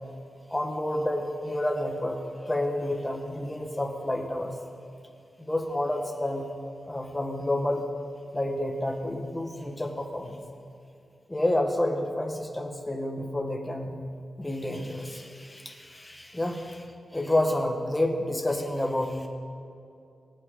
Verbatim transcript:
onboard neural network trained with uh, millions of flight hours. Those models learn uh, from global flight data to improve future performance. A I also identifies systems failure before they can be dangerous. Yeah, it was uh, great discussing about